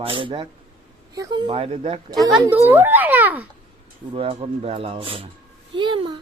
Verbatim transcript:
বাইরে দেখ, বাইরে দেখ, এখন দূর বেলা পুরো এখন বেলা ওখানে।